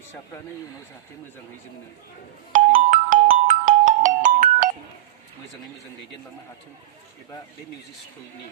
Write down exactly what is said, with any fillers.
फिसाफ्रानो इयुनाव जाहाथे मोजाङै जोंनो हारिमुखौ मोजाङै मोजां दैदेनलांनो हाथों एबा बे मिउजिक स्कुलनि